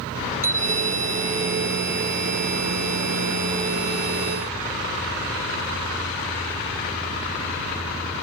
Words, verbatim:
(no speech)